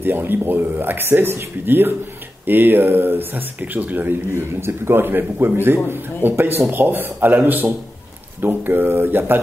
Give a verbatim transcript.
C'était en libre accès, si je puis dire. Et euh, ça, c'est quelque chose que j'avais lu, je ne sais plus quand, qui m'avait beaucoup amusé. On paye son prof à la leçon. Donc, il euh, n'y a pas de